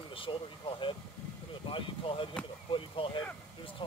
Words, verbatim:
The shoulder you call head, him in the body you call head, him in the foot you call head. Just call